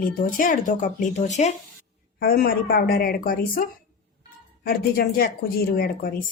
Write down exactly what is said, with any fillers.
લીધો છે, અડધો કપ લીધો છે. હવે મરી પાવડર એડ કરીશું. અડધી ચમચી આખું જીરું એડ કરીશું.